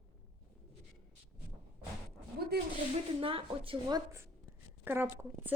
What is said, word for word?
Будемо робити на оцю от крапку. Це